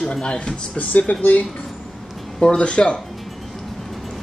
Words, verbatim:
a knife specifically for the show.